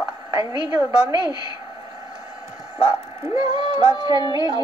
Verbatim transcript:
Ein Video über mich. Was für ein Video?